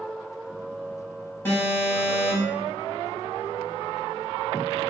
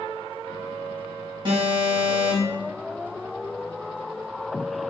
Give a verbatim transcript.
(no speech)